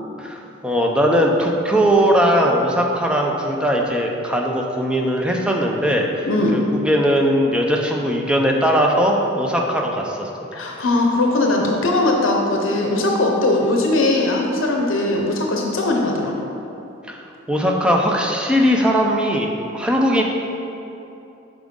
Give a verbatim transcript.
어, 나는 도쿄랑 오사카랑 둘 다 이제 가는 거 고민을 했었는데, 음. 결국에는 여자친구 의견에 따라서 오사카로 갔었어. 아, 그렇구나. 난 도쿄만 갔다 왔거든. 오사카 어때? 어, 요즘에 한국 사람들 오사카 진짜 많이 가더라. 오사카 확실히 사람이 한국인